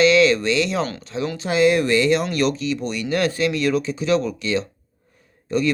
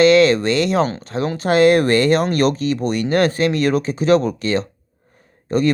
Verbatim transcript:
외형, 자동차의 외형 여기 보이는 쌤이 이렇게 그려볼게요. 여기